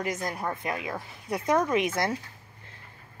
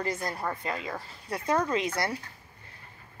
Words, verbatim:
is in heart failure. The third reason